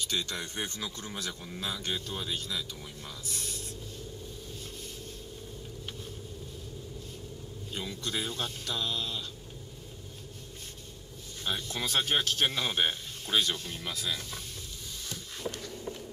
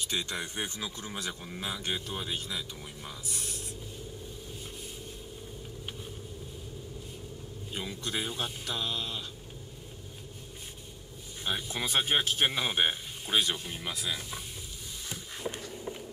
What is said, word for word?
着ていた エフエフ の車じゃこんなゲートはできないと思います。よん区でよかった。はい、この先は危険なのでこれ以上踏みません。